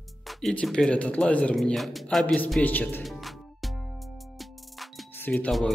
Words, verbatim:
И теперь этот лазер мне обеспечит световой